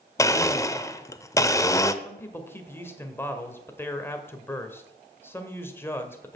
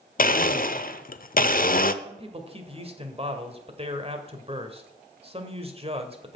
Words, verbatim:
Some people keep yeast in bottles, but they are apt to burst. Some use jugs, but